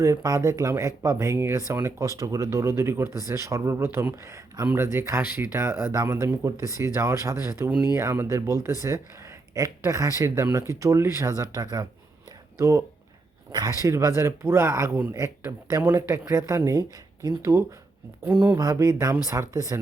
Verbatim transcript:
পা দেখলাম এক পা ভেঙে গেছে, অনেক কষ্ট করে দৌড়াদৌড়ি করতেছে। সর্বপ্রথম আমরা যে খাসিটা দামাদামি করতেছি, যাওয়ার সাথে সাথে উনি আমাদের বলতেছে একটা খাসির দাম নাকি চল্লিশ হাজার টাকা। তো খাসির বাজারে পুরা আগুন, একটা তেমন একটা ক্রেতা নেই, কিন্তু কোনোভাবেই দাম ছাড়তেছে না।